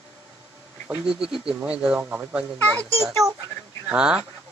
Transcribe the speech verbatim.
Pagdidikitin mo yung dalawang kamay pag nagdadasal. Ha?